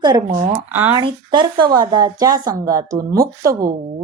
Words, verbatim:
कर्म आणि तर्कवादाच्या संघातून मुक्त होऊन